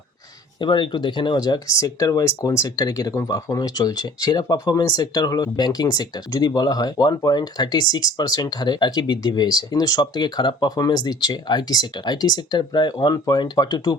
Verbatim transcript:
এবার একটু দেখে নেওয়া যাক সেক্টর ওয়াইজ কোন সেক্টরে কিরকম পারফরমেন্স চলছে। সেরা পারফরমেন্স সেক্টর হলো ব্যাংকিং সেক্টর, যদি বলা হয় one point thirty six percent হারে আর কি বৃদ্ধি পেয়েছে। কিন্তু সব থেকে খারাপ পারফরমেন্স দিচ্ছে আইটি সেক্টর। আইটি সেক্টর প্রায় ওয়ান পয়েন্ট ফর্টি টু